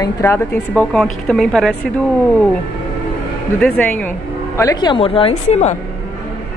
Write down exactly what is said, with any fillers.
Na entrada tem esse balcão aqui que também parece do, do desenho. Olha aqui, amor, tá lá em cima.